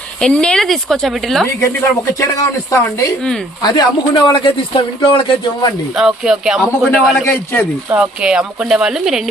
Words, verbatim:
ఎన్నేళ్ళు తీసుకోవచ్చా వీటిలో? ఒక చీర కావాలి ఇస్తామండి, అది అమ్ముకునే వాళ్ళకైతే ఇస్తాం, ఇంట్లో వాళ్ళకైతే ఇవ్వండి. ఓకే ఓకే, అమ్ముకునే వాళ్ళకే ఇచ్చేది. ఓకే, అమ్ముకునే వాళ్ళు మీరు